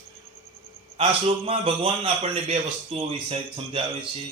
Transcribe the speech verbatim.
આ શ્લોકમાં ભગવાન આપણને બે વસ્તુઓ વિશે સમજાવે છે.